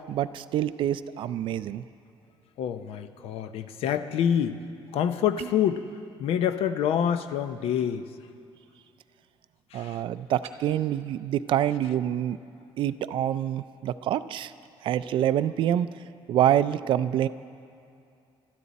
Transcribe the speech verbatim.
but still taste amazing. Oh my god, exactly. Comfort food made after long, long days. Uh, the kind, the kind you m- eat on the couch at eleven p m while complaining.